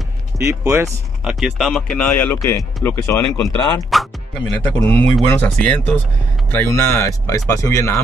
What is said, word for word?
Y pues aquí está más que nada ya lo que, lo que se van a encontrar. Camioneta con unos muy buenos asientos, trae un espacio bien amplio.